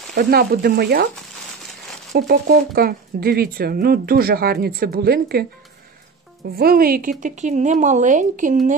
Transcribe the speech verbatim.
Одна буде моя упаковка. Дивіться, ну дуже гарні цибулинки. Великі такі, не маленькі, не